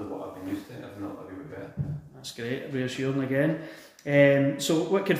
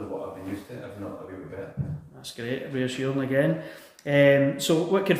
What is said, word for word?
what I've been used to, everything that I've been prepared. That's great, reassuring again. Um, so what could